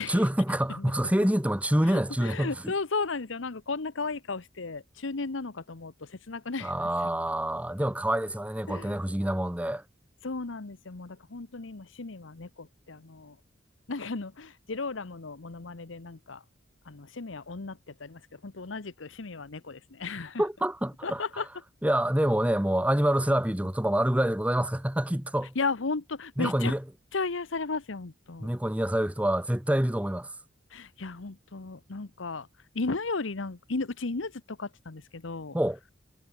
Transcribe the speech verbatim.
中年か。もうそう、成人っても中年なんです、中年。そうそうなんですよ。なんかこんな可愛い顔して中年なのかと思うと切なくなりますよ。ああ、でも可愛いですよね、猫ってね、不思議なもんで。そうなんですよ。もうだから本当に今趣味は猫ってあの、なんかあの、ジローラモのモノマネでなんか、あの趣味は女ってやつありますけど、本当同じく趣味は猫ですね。いや、でもね、もうアニマルセラピーという言葉もあるぐらいでございますから、きっと。いや、本当めちゃく猫に、ちゃ癒されますよ、本当。猫に癒される人は絶対いると思います。いや、本当なんか、犬よりなんか、犬、うち犬ずっと飼ってたんですけど、ほう。